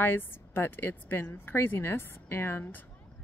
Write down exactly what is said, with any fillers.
but it's been craziness, and